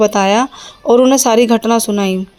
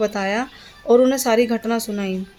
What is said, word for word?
बताया और उन्हें सारी घटना सुनाई।